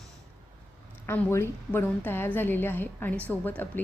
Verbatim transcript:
आंबोळी बनवून तयार झालेली आहे आणि सोबत आपली